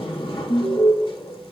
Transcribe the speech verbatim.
(no speech)